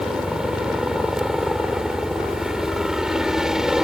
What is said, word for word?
(no speech)